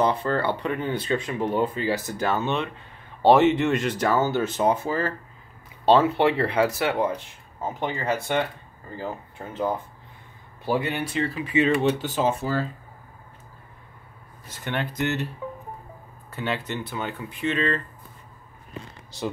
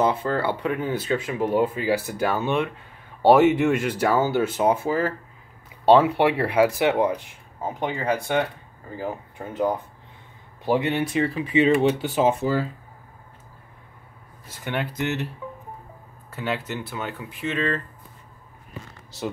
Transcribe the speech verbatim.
software. I'll put it in the description below for you guys to download. All you do is just download their software, unplug your headset, watch, unplug your headset, there we go, turns off, plug it into your computer with the software, it's connected, connect into my computer.